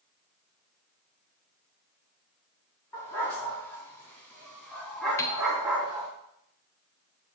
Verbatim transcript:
(no speech)